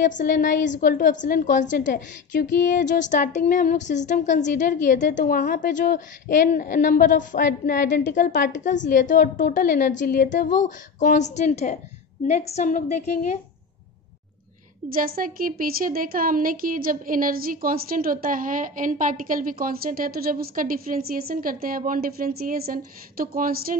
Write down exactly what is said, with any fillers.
Epsilon I is equal to epsilon constant है, क्योंकि ये जो स्टार्टिंग में हम लोग सिस्टम कंसीडर किए थे तो वहाँ पे जो N number of identical particles लिए थे और टोटल एनर्जी लिए थे वो कांस्टेंट है। नेक्स्ट हम लोग देखेंगे, जैसा कि पीछे देखा हमने कि जब एनर्जी कांस्टेंट होता है, एन पार्टिकल भी कांस्टेंट है, तो जब उसका डिफ्रेंसिएशन करते हैं अपॉन डिफ्रेंसिएशन तो कांस्टेंट